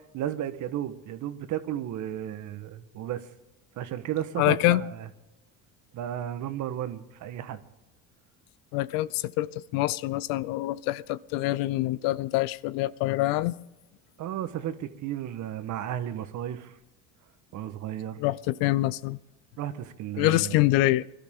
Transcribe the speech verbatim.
الناس بقت يا دوب يا دوب بتاكل و... وبس. فعشان كده انا السفر كان بقى بقى نمبر وان في اي حد. انا كنت سافرت في مصر مثلا او رحت حتت غير المنطقه اللي انت عايش فيها اللي هي القاهره يعني. اه سافرت كتير مع اهلي مصايف وانا صغير. رحت فين مثلا؟ رحت غير اسكندريه. اسكندريه؟